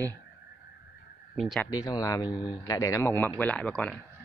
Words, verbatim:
Mình chặt đi xong là mình lại để nó mỏng mậm quay lại bà con ạ.